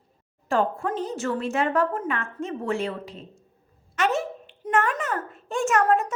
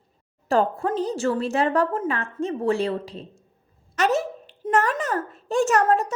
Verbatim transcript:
তখনই জমিদার বাবুর নাতনি বলে ওঠে, আরে না না, এই জামাটা তো